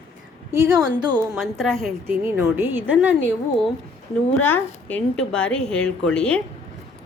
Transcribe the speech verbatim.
ಈಗ ಒಂದು ಮಂತ್ರ ಹೇಳ್ತೀನಿ ನೋಡಿ, ಇದನ್ನು ನೀವು ನೂರ ಎಂಟು ಬಾರಿ ಹೇಳ್ಕೊಳ್ಳಿ.